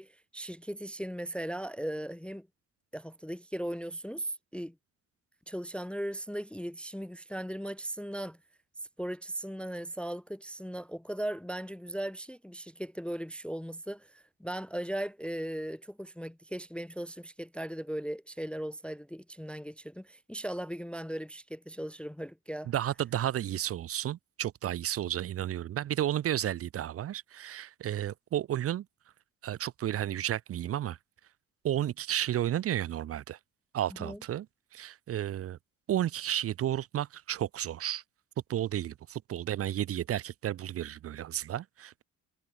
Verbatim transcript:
şirket için mesela, eee, hem haftada iki kere oynuyorsunuz, iii, çalışanlar arasındaki iletişimi güçlendirme açısından, spor açısından, hani, sağlık açısından o kadar bence güzel bir şey ki bir şirkette böyle bir şey olması. Ben acayip, eee, çok hoşuma gitti. Keşke benim çalıştığım şirketlerde de böyle şeyler olsaydı diye içimden geçirdim. İnşallah bir gün ben de öyle bir şirkette çalışırım Haluk ya. Daha da daha da iyisi olsun. Çok daha iyisi olacağına inanıyorum ben. Bir de onun bir özelliği daha var. Ee, o oyun e, çok böyle hani yüceltmeyeyim ama on iki kişiyle oynanıyor ya normalde. Hı altı hı. altı. Ee, on iki kişiyi doğrultmak çok zor. Futbol değil bu. Futbolda hemen yedi yedi erkekler buluverir böyle hızla.